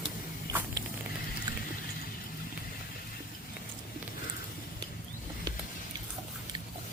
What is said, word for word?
(no speech)